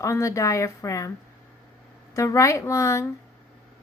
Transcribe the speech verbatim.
on the diaphragm. The right lung